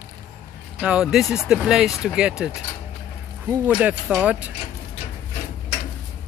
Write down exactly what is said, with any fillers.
Now this is the place to get it. Who would have thought